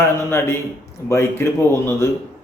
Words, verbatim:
എന്ന നടി ബൈക്കിൽ പോകുന്നത്